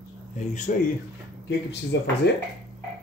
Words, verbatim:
É isso aí. O que que precisa fazer?